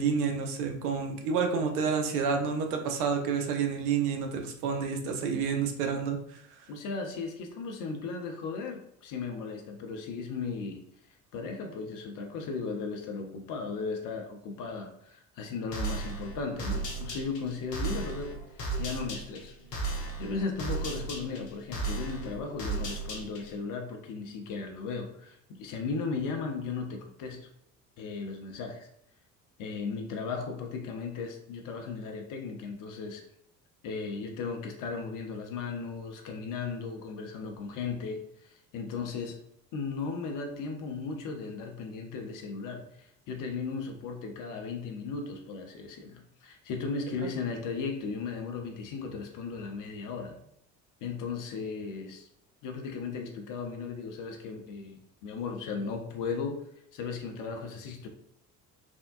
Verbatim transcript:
línea y no sé, como, igual como te da la ansiedad, ¿no? ¿No te ha pasado que ves a alguien en línea y no te responde y estás ahí viendo, esperando? O sea, si es que estamos en plan de joder, sí me molesta, pero si es mi pareja, pues es otra cosa. Digo, debe estar ocupado, debe estar ocupada haciendo algo más importante, ¿no? Entonces yo considero, mira, ya no me estreso. Yo a veces tampoco respondo, mira, por ejemplo, yo en mi trabajo yo no respondo al celular porque ni siquiera lo veo. Si a mí no me llaman, yo no te contesto eh, los mensajes. Eh, mi trabajo prácticamente es, yo trabajo en el área técnica, entonces eh, yo tengo que estar moviendo las manos, caminando, conversando con gente, entonces no me da tiempo mucho de andar pendiente del celular. Yo termino un soporte cada veinte minutos, por así decirlo. Si tú me escribes en el trayecto y yo me demoro veinticinco, te respondo en la media hora. Entonces, yo prácticamente he explicado a mi novia, digo, sabes que, eh, mi amor, o sea, no puedo, sabes que mi trabajo es así, si tú